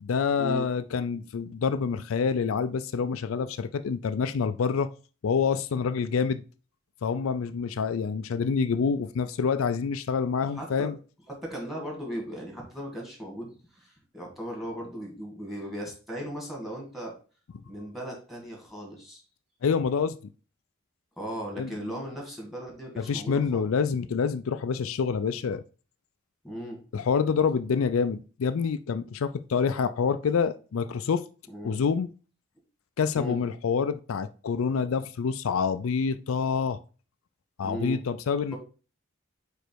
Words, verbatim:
ده كان في ضرب من الخيال العيال، بس لو ما شغاله في شركات انترناشونال بره، وهو اصلا راجل جامد. فهم مش مش ع- يعني مش قادرين يجيبوه، وفي نفس الوقت عايزين نشتغل معاهم، وحتى فاهم. حتى كان ده برضه بيبقى يعني، حتى ده ما كانش موجود. يعتبر اللي هو برضه بيجيبوا- بي- بيستعينوا مثلا لو انت من بلد تانية خالص. ايوه، ما ده قصدي. اه لكن اللي هو من نفس البلد دي ما كانتش مفيش موجودة منه، خالص. لازم لازم تروح يا باشا الشغل يا باشا. امم. الحوار ده ضرب الدنيا جامد يا ابني. كان مش عارف، كنت قاري حوار كده، مايكروسوفت امم. وزوم كسبوا من امم. الحوار بتاع الكورونا ده فلوس عبيطة، امم. عبيطة بسبب ان